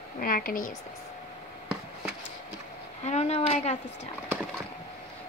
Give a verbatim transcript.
We're not going to use this. I don't know where I got this towel.